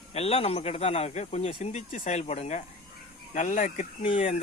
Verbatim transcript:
எல்லாம் நம்ம கிட்ட தான் இருக்குது. கொஞ்சம் சிந்திச்சு செயல்படுங்க. நல்ல கிட்னி அந்த